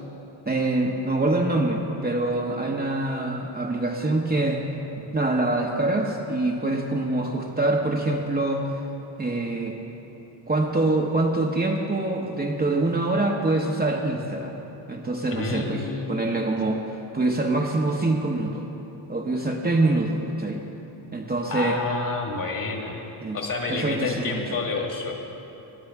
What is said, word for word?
Eh, no me acuerdo el nombre, pero hay una aplicación que, nada, la descargas y puedes como ajustar, por ejemplo, eh, cuánto, cuánto tiempo dentro de una hora puedes usar Instagram. Entonces, no sé, puedes ponerle como, puedes usar máximo cinco minutos o puedes usar tres minutos, ¿cachai? Entonces, Ah, bueno. O sea, me eh, eso limita está el súper tiempo de chévere. uso.